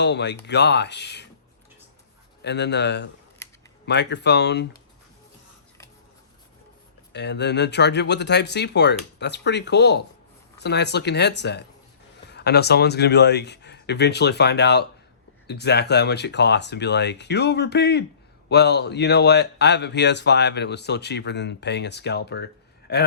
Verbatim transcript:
Oh my gosh. And then the microphone. And then to charge it with the Type-C port. That's pretty cool. It's a nice looking headset. I know someone's gonna be like, eventually find out exactly how much it costs and be like, you overpaid. Well, you know what? I have a P S five and it was still cheaper than paying a scalper.